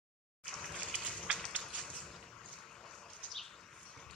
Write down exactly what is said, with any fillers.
(no speech)